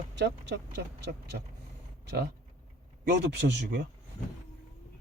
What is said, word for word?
짝짝짝짝짝. 자, 이것도 비춰주시고요.